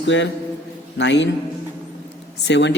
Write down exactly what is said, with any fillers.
square nine seventy